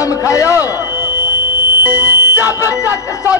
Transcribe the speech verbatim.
खायो जब तक